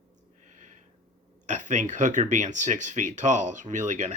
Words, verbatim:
I think Hooker being six feet tall is really going to